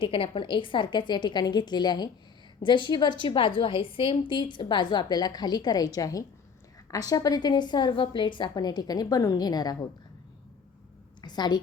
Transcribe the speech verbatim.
ठिकाणी आपण एकसारख्याच या ठिकाणी घेतलेल्या आहे. जशी वरची बाजू आहे सेम तीच बाजू आपल्याला खाली करायची आहे. अशा पद्धतीने सर्व प्लेट्स आपण या ठिकाणी बनवून घेणार आहोत. साडी